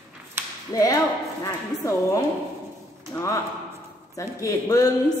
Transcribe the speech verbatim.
แล้วหน้าที่สองเนาะสังเกตเบิ่ง